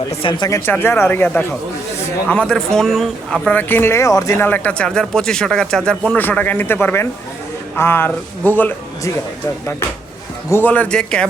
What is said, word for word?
স্যামসাংয়ের চার্জার আর ইয়া দেখাও। আমাদের ফোন আপনারা কিনলে অরিজিনাল একটা চার্জার পঁচিশশো টাকার চার্জার পনেরোশো টাকায় নিতে পারবেন। আর গুগল জি গুগলের যে ক্যাব